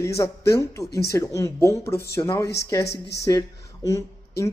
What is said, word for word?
Focaliza tanto em ser um bom profissional e esquece de ser um